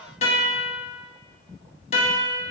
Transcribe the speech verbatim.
(no speech)